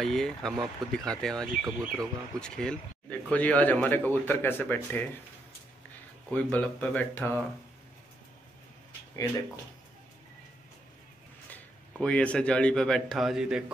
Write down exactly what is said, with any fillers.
आइए हम आपको दिखाते हैं आज कबूतरों का कुछ खेल। देखो जी आज हमारे कबूतर कैसे बैठे हैं, कोई बल्ब पे बैठा, ये देखो, कोई ऐसे जाली पे बैठा जी, देखो